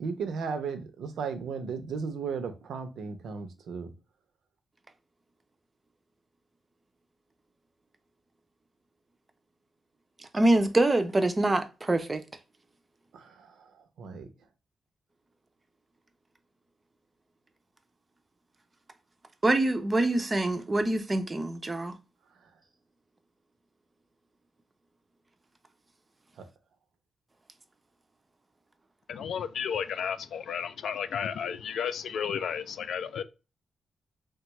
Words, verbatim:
you could have it. It's like when this, this is where the prompting comes to. I mean, it's good, but it's not perfect. Like, what are you what are you saying? What are you thinking, Jarl? I don't want to be like an asshole, right? I'm trying, like, I, I you guys seem really nice. Like, I, I